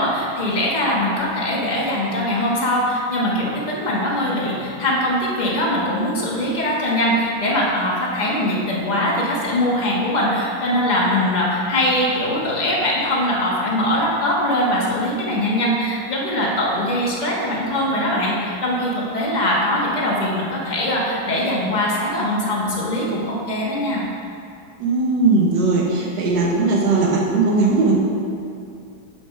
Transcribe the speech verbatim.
thì lẽ ra là mình có thể để dành cho ngày hôm sau, nhưng mà kiểu cái tính mình nó hơi bị tham công tiếc việc đó, mình cũng muốn xử lý cái đó cho nhanh để mà uh, khách thấy mình nhiệt tình quá thì khách sẽ mua hàng của mình, cho nên là mình uh, hay kiểu tự ép bản thân là uh, phải mở laptop lên và xử lý cái này nhanh nhanh, giống như là tự gây stress cho bản thân vậy đó bạn, trong khi thực tế là có những cái đầu việc mình có thể uh, để dành qua sáng ngày hôm sau mình xử lý cũng ok đó nha. Ừm, rồi, vậy là cũng là do là bạn cũng cố gắng rồi.